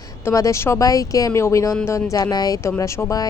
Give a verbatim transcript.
তোমাদের সবাইকে আমি অভিনন্দন জানাই, তোমরা সবাই